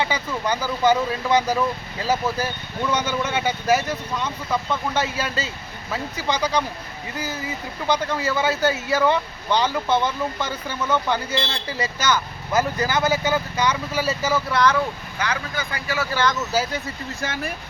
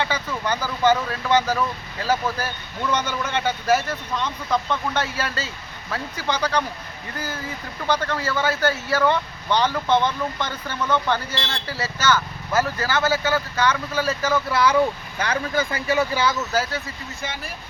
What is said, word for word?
కట్టచ్చు, వంద రూపాయలు రెండు వందలు వెళ్ళపోతే మూడు వందలు కూడా కట్టచ్చు. దయచేసి ఫామ్స్ తప్పకుండా ఇవ్వండి. మంచి పథకము ఇది. ఈ థ్రిఫ్ట్ పథకం ఎవరైతే ఇయ్యరో వాళ్ళు పవర్లూమ్ పరిశ్రమలో పనిచేయనట్టు లెక్క. వాళ్ళు జనాభా లెక్కలోకి, కార్మికుల లెక్కలోకి రారు, కార్మికుల సంఖ్యలోకి రారు. దయచేసి ఈ విషయాన్ని